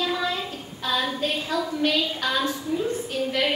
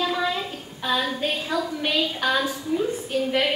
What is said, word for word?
They help make um, schools in very